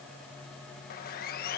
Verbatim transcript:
(no speech)